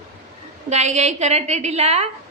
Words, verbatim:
गाई गाई करा टेडीला.